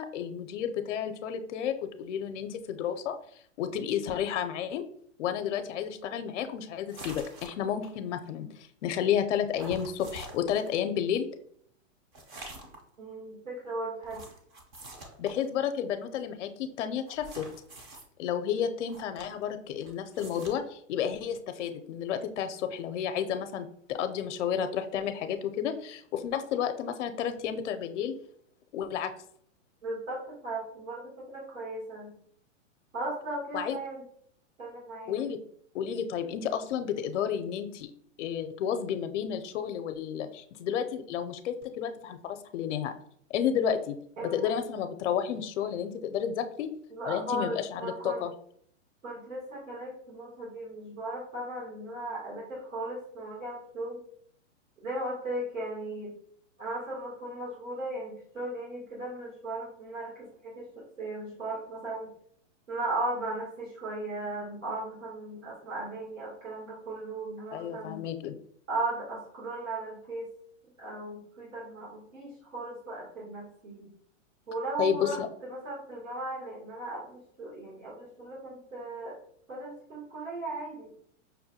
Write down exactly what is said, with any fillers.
المدير بتاع الشغل بتاعِك وتقولي له إن أنتِ في دراسة وتبقي صريحة معاه، وأنا دلوقتي عايزة أشتغل معاك ومش عايزة أسيبك، إحنا ممكن مثلًا نخلّيها تلات أيام الصبح وتلات أيام بالليل، إمم، فكرة برضه حلوة. بحيث برك البنوتة اللي معاكِ التانية اتشتِّت، لو هي تنفع معاها برك نفس الموضوع يبقى هي استفادت من الوقت بتاع الصبح، لو هي عايزة مثلًا تقضّي مشاويرها تروح تعمل حاجات وكده، وفي نفس الوقت مثلًا التلات أيام بتوع بالليل والعكس. بالضبط، فبرضه فكرة كويسة. خلاص لو كده وعايز تمام، اتكلم قولي معاك. لي قولي لي طيب أنتِ أصلًا بتقدري إن أنتِ آآ تواظبي ما بين الشغل وال أنتِ دلوقتي لو مشكلتِك دلوقتي فإحنا خلاص حليناها، أنتِ دلوقتي بتقدري مثلًا لمّا بتروّحي من الشغل إن أنتِ تقدري تذاكري والّا لأ أنتِ ما خالص، بيبقاش عندِك لأ خالص. طاقة؟ كنت لسه هاكلمِك في النقطة دي، مش باعرف طبعًا إن أنا أذاكر خالص لمّا آجي على الشغل، زي ما قُلت لِك يعني أنا مثلًا باكون مشغولة يعني في الشغل يعني وكده، مش باعرف إن أنا أركّز في حياتي الشخصية، مش باعرف مثلًا إن أنا أقعد مع نفسي شوية، أقعد مثلًا أسمع أغاني أو الكلام ده كله، إن أنا أيوه مثلًا فاهماكِ. أقعد أسكرول على الفيس أو تويتر، ما ما فيش خالص وقت لنفسي. طيب ولو بُصّي رُحت مثلًا في الجامعة لإن أنا قبل الش يعني قبل الشغل كنت بادرس في الكلية عادي،